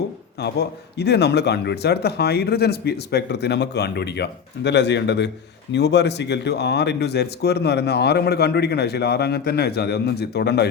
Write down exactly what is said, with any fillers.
അപ്പോൾ ഇത് നമ്മൾ കണ്ടുപിടിച്ചു. അടുത്ത ഹൈഡ്രജൻ സ്പെക്ട്രത്തിന് നമുക്ക് കണ്ടുപിടിക്കാം. എന്തല്ല ചെയ്യേണ്ടത്? New bar is equal to R into Z square എന്ന് പറയുന്നത് ആറ് നമ്മൾ കണ്ടുപിടിക്കേണ്ട ആവശ്യമില്ല. ആറ് അങ്ങനെ തന്നെ വെച്ചാൽ മതി, ഒന്നും തൊടേണ്ട ആവശ്യം